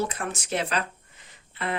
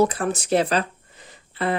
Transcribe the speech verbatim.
all come together. Uh,